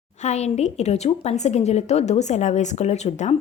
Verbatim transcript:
Hi అండి, ఈరోజు పనస గింజలతో దోశ ఎలా వేసుకోవాలో చూద్దాం.